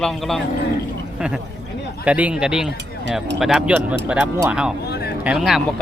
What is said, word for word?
ลองก็ลองกระดิ่งกระดิ่งประดับย่นมันประดับงัวเฮาให้มันงามบ่